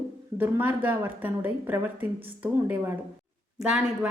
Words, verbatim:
దుర్మార్గ వర్తనుడై ప్రవర్తిస్తూ ఉండేవాడు. దాని ద్వారా